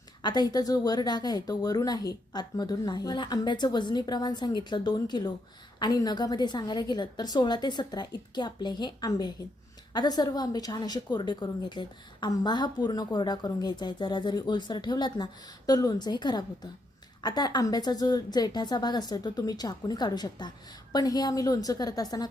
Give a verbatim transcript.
आता इथं जो वर डाग आहे तो वरून आहे, आतमधून नाही. मला आंब्याचं वजनी प्रमाण सांगितलं दोन किलो आणि नगामध्ये सांगायला गेलं तर सोळा ते सतरा इतके आपले हे आंबे आहेत. आता सर्व आंबे छान असे कोरडे करून घेतलेत. आंबा हा पूर्ण कोरडा करून घ्यायचा आहे. जरा जरी ओलसर ठेवलात ना तर लोणचं हे खराब होतं. आता आंब्याचा जो जेठाचा भाग असतो तो तुम्ही चाकूने काढू शकता, पण हे आम्ही लोणचं करत असताना